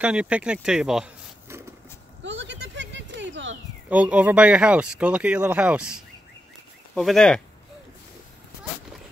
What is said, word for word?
on your picnic table. Go look at the picnic table. Oh, over by your house. Go look at your little house. Over there.